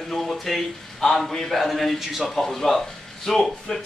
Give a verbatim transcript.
normal tea, and way better than any juice or pop as well. So, flip